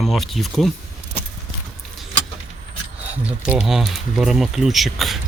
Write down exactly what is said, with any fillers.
Автівку. Для того беремо ключик